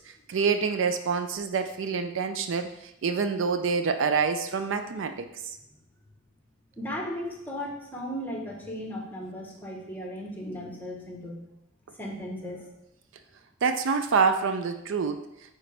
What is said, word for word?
creating responses that feel intentional even though they r- arise from mathematics. That makes thought sound like a chain of numbers quietly arranging themselves into sentences. That's not far from the truth.